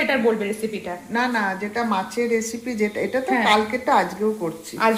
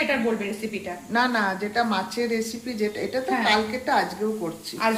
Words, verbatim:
এটা বলবে রেসিপিটা। না না, যেটা মাছের রেসিপি, যেটা এটা তো কালকেটা আজকেও করছি।